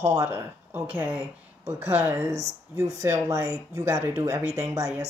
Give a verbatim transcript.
harder, okay? Because you feel like you got to do everything by yourself.